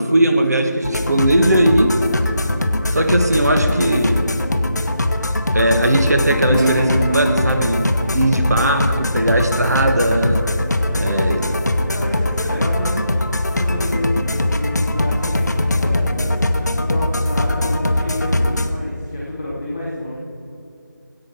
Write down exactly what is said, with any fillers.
fui, é uma viagem que a gente planeja aí. Só que assim, eu acho que é, a gente quer ter aquela experiência completa, sabe? Ir de barco, pegar a estrada. É...